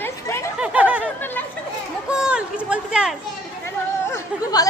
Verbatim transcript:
মুকুল কিছু বলতে চাস? খুব ভালো